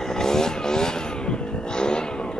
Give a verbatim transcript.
(no speech)